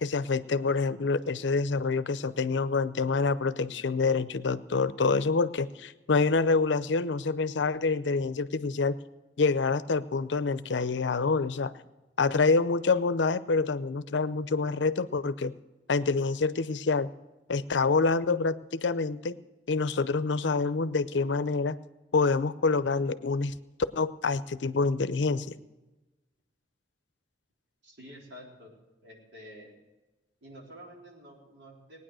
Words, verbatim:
que se afecte, por ejemplo, ese desarrollo que se ha tenido con el tema de la protección de derechos de autor, todo eso porque no hay una regulación, no se pensaba que la inteligencia artificial llegara hasta el punto en el que ha llegado hoy. O sea, ha traído muchas bondades, pero también nos trae mucho más retos porque la inteligencia artificial está volando prácticamente y nosotros no sabemos de qué manera podemos colocarle un stop a este tipo de inteligencia. Sí, exacto. Este, y no solamente no, no es de